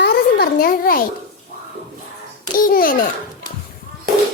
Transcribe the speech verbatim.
ആരെന്ന് പറഞ്ഞാൽ റൈറ്റ് ഇങ്ങനെ